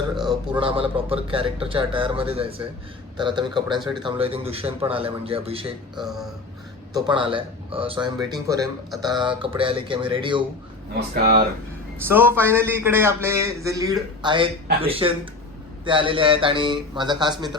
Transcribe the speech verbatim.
पूर्ण आम्हाला प्रॉपर कॅरेक्टरच्या अटायरमध्ये जायचं आहे. तर आता मी कपड्यांसाठी थांबलो. आय थिंक दुष्यंत पण आलाय, म्हणजे अभिषेक तो पण आलाय. So I am waiting for हिम. आता कपडे आले की आम्ही रेडी होऊ. नमस्कार. सो फायनली इकडे आपले जे लीड आहेत दुष्यंत ते आलेले आहेत आणि माझा खास मित्र